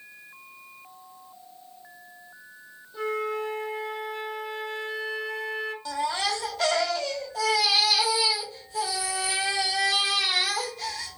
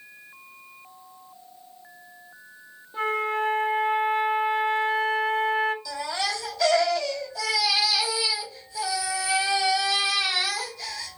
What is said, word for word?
(no speech)